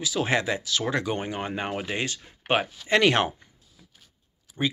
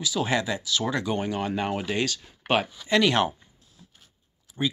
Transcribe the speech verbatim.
We still have that sort of going on nowadays. But anyhow,